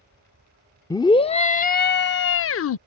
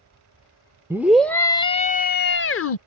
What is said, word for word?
Yeah!